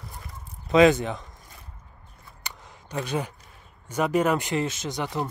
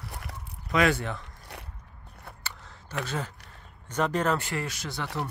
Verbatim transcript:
poezja. Także zabieram się jeszcze za tą